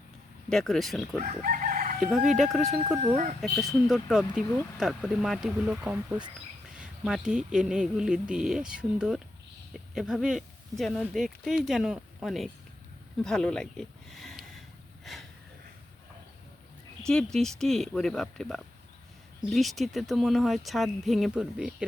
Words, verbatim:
Decoration করব। এভাবেই decoration করব। একটা সুন্দর টব দিব, তারপরে মাটিগুলো কম্পোস্ট মাটি এনে এগুলি দিয়ে সুন্দর এভাবে যেন দেখতেই যেন অনেক ভালো লাগে। যে বৃষ্টি, ওরে বাপরে বাপ, বৃষ্টিতে তো মনে হয় ছাদ ভেঙে পড়বে।